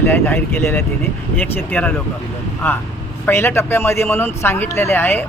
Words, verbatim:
जाहीर केलेलं आहे तिने एकशे तेरा लोक हां पहिल्या टप्प्यामध्ये म्हणून सांगितलेले आहे.